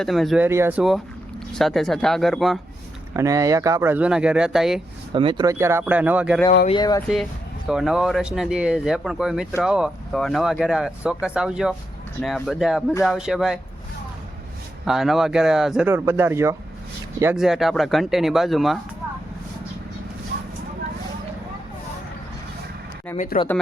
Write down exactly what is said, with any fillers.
તમે જોઈ રહ્યા છો સાથે સાથે આ ઘર પણ અને એક આપણા જૂના ઘર રહેતા એ તો મિત્રો અત્યારે આપણે નવા ઘર રહેવા આવી આવ્યા છીએ તો નવા વર્ષને દી જે પણ કોઈ મિત્રો આવો તો નવા ઘરે ચોક્કસ આવજો અને બધા મજા આવશે ભાઈ હા નવા ઘરે જરૂર પધારજો એક્ઝેક્ટ આપણા ઘંટેની બાજુમાં અને મિત્રો તમે